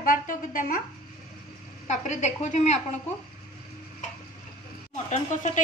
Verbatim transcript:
बार तो देमा तापर देखो जो मैं आपन को मटन कषाटा